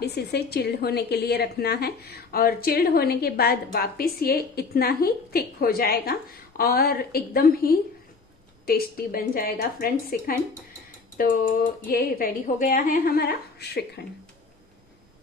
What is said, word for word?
वापस इसे चिल्ड होने के लिए रखना है और चिल्ड होने के बाद वापस ये इतना ही थिक हो जाएगा और एकदम ही टेस्टी बन जाएगा फ्रेंड्स श्रीखंड। तो ये रेडी हो गया है हमारा श्रीखंड।